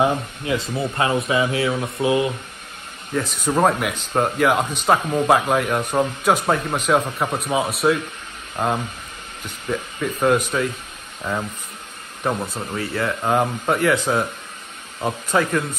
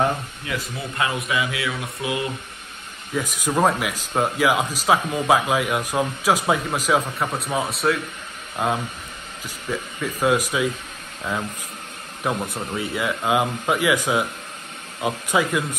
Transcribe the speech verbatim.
Um, yeah, some more panels down here on the floor. Yes, it's a right mess, but yeah, I can stack them all back later. So I'm just making myself a cup of tomato soup. Um, just a bit, bit thirsty. Um, don't want something to eat yet. Um, but yeah, so I've taken